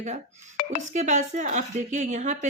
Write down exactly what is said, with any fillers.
उसके बाद से आप देखिए यहाँ पे